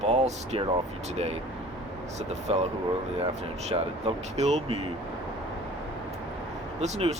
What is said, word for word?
balls scared off you today," said the fellow who early in the afternoon shouted. "They'll kill me." Listen to his